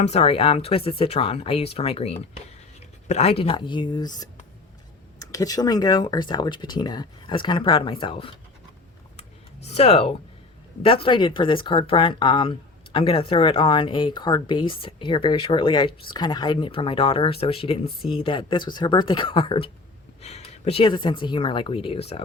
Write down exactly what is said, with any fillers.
I'm sorry, um, Twisted Citron I used for my green. But I did not use Kitsch Flamingo or Salvage Patina. I was kind of proud of myself. So, that's what I did for this card front. Um, I'm going to throw it on a card base here very shortly. I was kind of hiding it from my daughter so she didn't see that this was her birthday card. But she has a sense of humor like we do, so.